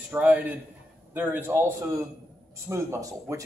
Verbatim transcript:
striated. There is also smooth muscle, which